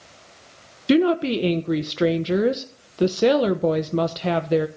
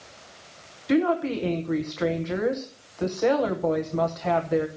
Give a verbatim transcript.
Do not be angry, strangers. The sailor boys must have their